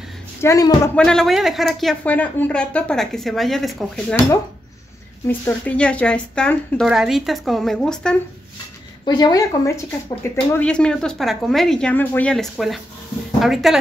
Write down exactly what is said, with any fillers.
Ya ni modo. Bueno, la voy a dejar aquí afuera un rato para que se vaya descongelando. Mis tortillas ya están doraditas como me gustan. Pues ya voy a comer, chicas, porque tengo diez minutos para comer y ya me voy a la escuela. Ahorita las